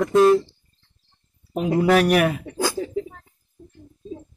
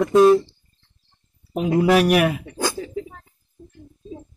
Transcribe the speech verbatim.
seperti penggunanya.